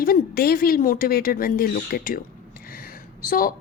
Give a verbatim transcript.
even they feel motivated when they look at you. So